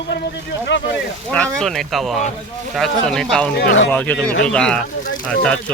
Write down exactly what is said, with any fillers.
સાતસો ને એકાવન સાતસો ને એકાવન રૂપિયાનો ભાવ છે. તમે જોતા સાતસો